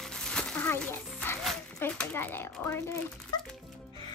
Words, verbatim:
Ah, yes. I forgot I ordered